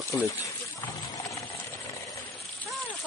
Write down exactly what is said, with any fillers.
kılıç.